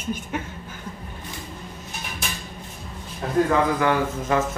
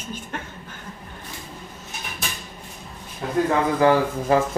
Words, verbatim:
Así,